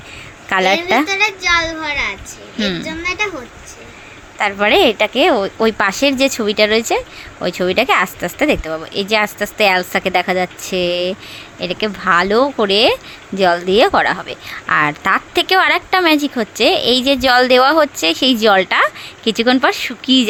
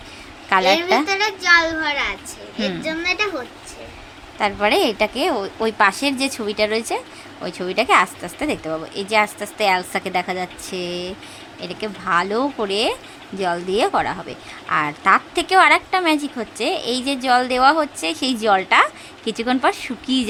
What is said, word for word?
কালারটা জল ভরা আছে, এর জন্য এটা হচ্ছে। তারপরে এটাকে ওই পাশের যে ছবিটা রয়েছে ওই ছবিটাকে আস্তে আস্তে দেখতে পাবো। এই যে আস্তে আস্তে এলসাকে দেখা যাচ্ছে, এটাকে ভালো করে জল দিয়ে করা হবে। আর তার থেকেও আর একটা ম্যাজিক হচ্ছে, এই যে জল দেওয়া হচ্ছে সেই জলটা কিছুক্ষণ পর শুকিয়ে